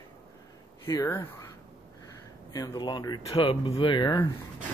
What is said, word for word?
here and the laundry tub there.